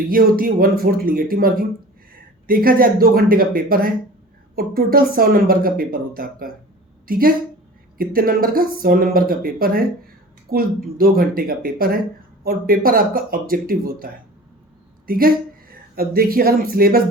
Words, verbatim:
तो ये होती है वन फोर्थ निगेटिव मार्किंग। देखा जाए दो घंटे का पेपर है और टोटल सौ नंबर का पेपर होता है आपका, ठीक है। कितने नंबर का? सौ नंबर का पेपर है, कुल दो घंटे का पेपर है और पेपर आपका ऑब्जेक्टिव होता है, ठीक है। अब देखिए अगर हम सिलेबस